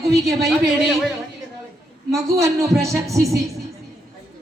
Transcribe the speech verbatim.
ಮಗುವಿಗೆ ಬೈಬೇಡಿ, ಮಗುವನ್ನು ಪ್ರಶಂಸಿಸಿ.